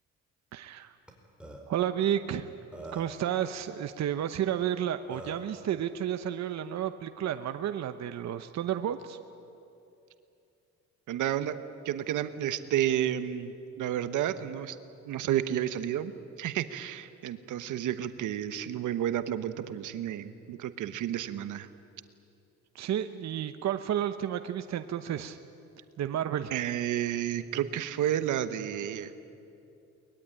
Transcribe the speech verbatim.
Hola Vic, ¿cómo estás? Este, ¿vas a ir a verla? ¿O ya viste? De hecho, ya salió la nueva película de Marvel, la de los Thunderbolts. ¿Qué onda, onda? ¿Qué onda, qué onda? Este, mm, la verdad, no, es- no sabía que ya había salido. Entonces yo creo que sí voy, voy a dar la vuelta por el cine. Yo creo que el fin de semana. Sí, ¿y cuál fue la última que viste entonces de Marvel? Eh, creo que fue la de